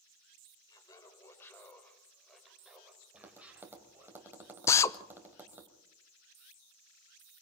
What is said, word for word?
(no speech)